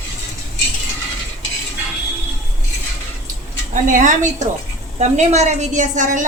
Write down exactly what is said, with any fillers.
અને હા મિત્રો, તમને મારા વિડીયો સારા